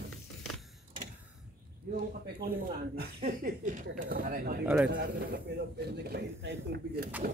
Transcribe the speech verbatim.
Yung kape ko ni mga Andy. Alright.